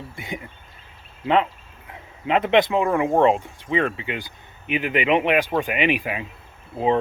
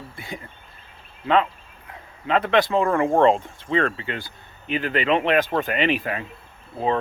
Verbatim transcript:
not not the best motor in the world. It's weird because either they don't last worth of anything, or